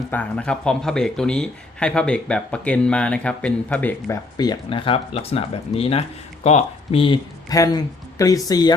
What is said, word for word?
ต่างๆนะครับพร้อมผ้าเบรกตัวนี้ให้ผ้าเบรกแบบประเก็นมานะครับเป็นผ้าเบรกแบบเปียกนะครับลักษณะแบบนี้นะก็มีแผ่นกรีดเสียง